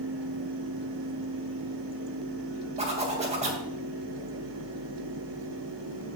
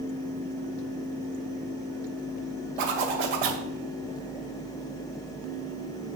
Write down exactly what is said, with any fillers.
(no speech)